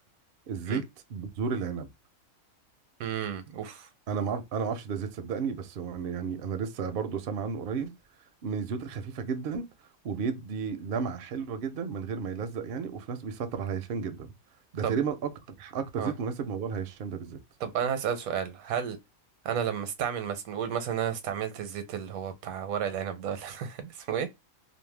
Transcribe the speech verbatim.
إمم. الزيت بذور العنب. إمم، أوف! انا ما انا ما اعرفش ده زيت صدقني، بس هو يعني يعني انا لسه برضو سامع عنه قريب. من الزيوت الخفيفه جدا، وبيدي لمعه حلوه جدا من غير ما يلزق يعني، وفي نفس بيسيطر على الهيشان جدا. ده طب تقريبا اكتر اكتر زيت آه. مناسب لموضوع الهيشان ده بالذات. طب أنا هسأل سؤال، هل أنا لما استعمل مثلا، نقول مثلا أنا استعملت الزيت اللي هو بتاع ورق العنب ده ولا اسمه إيه؟